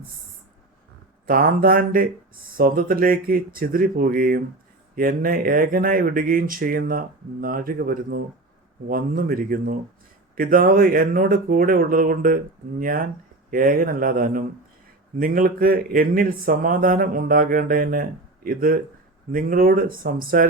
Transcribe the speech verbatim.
താൻ താൻ്റെ സ്വന്തത്തിലേക്ക് ചിതറിപ്പോവുകയും എന്നെ ഏകനായി വിടുകയും ചെയ്യുന്ന നാഴിക വരുന്നു, വന്നുമിരിക്കുന്നു. പിതാവ് എന്നോട് കൂടെ ഉള്ളതുകൊണ്ട് ഞാൻ ഏകനല്ലാതാനും. നിങ്ങൾക്ക് എന്നിൽ സമാധാനം ഉണ്ടാകേണ്ടതിന് ഇത് നിങ്ങളോട് സംസാരി